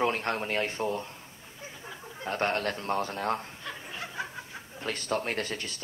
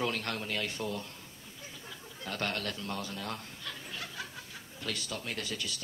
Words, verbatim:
Crawling home on the A four at about eleven miles an hour. Police stopped me, they said, you